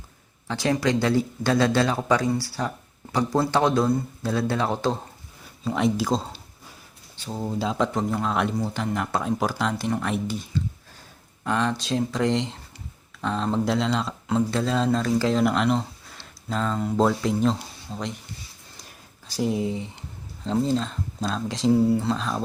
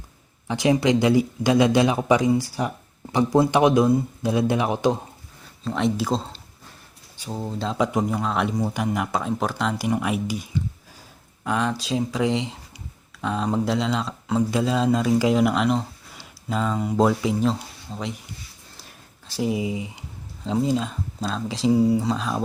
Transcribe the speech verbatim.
At syempre, dali, dala-dala ko pa rin sa pagpunta ko doon, dala-dala ko to, yung I D ko. So, dapat wag nyo kakalimutan, napaka-importante ng I D. At syempre, uh, magdala, na, magdala na rin kayo ng ano, ng ballpen nyo. Okay? Kasi, alam nyo na, marami kasing humahawak